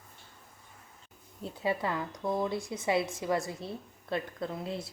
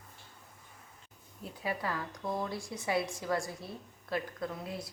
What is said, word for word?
इथे आता थोडीशी साईडची बाजू ही कट करून घ्यायची.